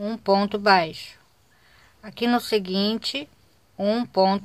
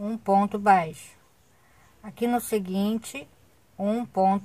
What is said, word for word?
um ponto baixo. Aqui no seguinte, um ponto